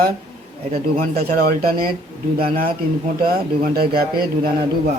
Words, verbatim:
এটা দু ঘন্টা ছাড়া অল্টারনেট, দু দানা তিন ফোঁটা, দু ঘন্টার গ্যাপে দু দানা দুবার।